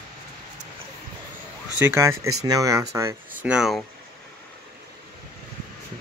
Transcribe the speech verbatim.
See guys, it's snowing outside. Snow.